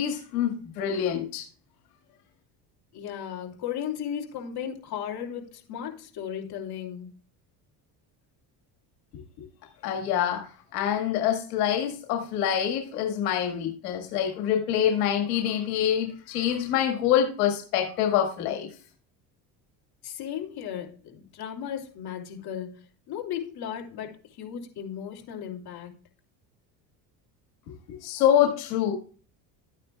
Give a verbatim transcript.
is mm, brilliant. Yeah, Korean series combine horror with smart storytelling. Uh, yeah, and a slice of life is my weakness. Like replay nineteen eighty-eight changed my whole perspective of life. Same here. Drama is magical. No big plot, but huge emotional impact. So true.